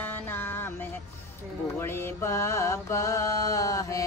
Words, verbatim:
नाम है, भोले बाबा है।